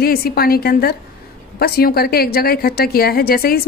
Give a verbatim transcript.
इसी पानी के अंदर बस यूं करके एक जगह इकट्ठा किया है। जैसे ही